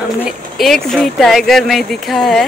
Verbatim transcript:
हमें एक भी टाइगर नहीं दिखा है।